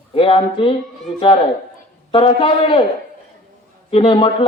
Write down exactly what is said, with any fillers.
हे आमची विचार आहे. तर अशा वेळेस तिने म्हटलं